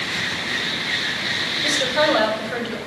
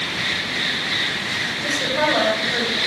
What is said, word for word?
Mister Carlisle preferred